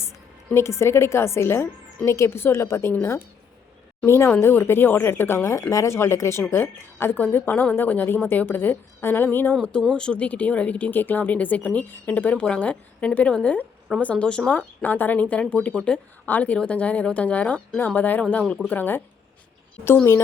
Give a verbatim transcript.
இன்றைக்கி சிறகடிக்க ஆசையில் இன்றைக்கி எபிசோடில் பார்த்தீங்கன்னா மீனா வந்து ஒரு பெரிய ஆர்டர் எடுத்திருக்காங்க மேரேஜ் ஹால் டெக்கரேஷனுக்கு. அதுக்கு வந்து பணம் வந்து கொஞ்சம் அதிகமாக தேவைப்படுது. அதனால் மீனாவும் முத்துவும் ஸ்ருதிக்கிட்டையும் ரவிக்கிட்டையும் கேட்கலாம் அப்படின்னு டிசைட் பண்ணி ரெண்டு பேரும் போகிறாங்க. ரெண்டு பேரும் வந்து ரொம்ப சந்தோஷமாக நான் தரேன் நீ தரேன்னு போட்டி போட்டு ஆளுக்கு இருபத்தஞ்சாயிரம் இருபத்தஞ்சாயிரம் இன்னும் ஐம்பதாயிரம் வந்து அவங்களுக்கு கொடுக்குறாங்க. முத்து மீனா